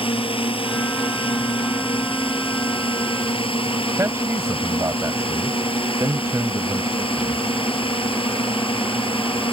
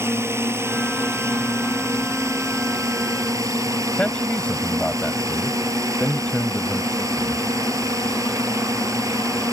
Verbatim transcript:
Can't you do something about that, too? Then he turned to the